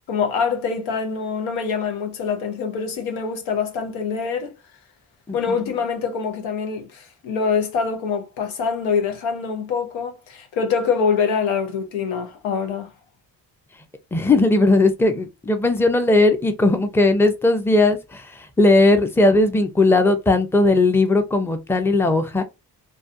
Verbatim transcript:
como arte y tal, no, no me llama mucho la atención, pero sí que me gusta bastante leer. Bueno, Ujú. últimamente como que también lo he estado como pasando y dejando un poco, pero tengo que volver a la rutina ahora. Libros, es que yo menciono leer y como que en estos días leer se ha desvinculado tanto del libro como tal y la hoja.